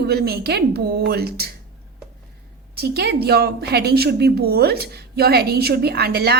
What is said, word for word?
you will make it bold. ठीक है, your heading should be bold, your heading should be underlined.